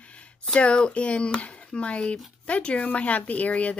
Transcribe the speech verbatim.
So in my bedroom, I have the area